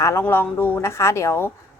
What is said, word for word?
ลองลองดูนะคะเดี๋ยว